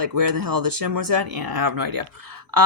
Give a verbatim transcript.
Like, where the hell the shim was at? Yeah, I have no idea.